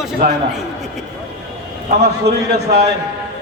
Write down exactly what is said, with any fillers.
যায় না। আমার শরীরটা চায়